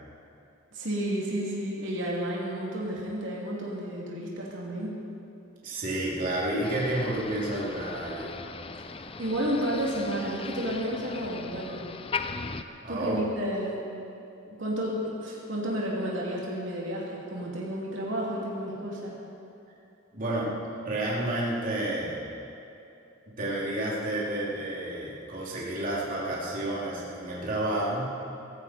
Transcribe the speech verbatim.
Sí, sí, sí. Y además hay un montón de gente, hay un montón de turistas también. Sí, claro. ¿Y qué tiempo tú piensas durar allá? Igual un par de semanas, es que todavía no sé cómo moverme. ¿Tú qué Oh, dices? ¿Cuánto, cuánto me recomendarías tú irme de viaje? Como tengo mi trabajo, tengo mis cosas. bueno, realmente deberías de, de- de conseguir las vacaciones en el trabajo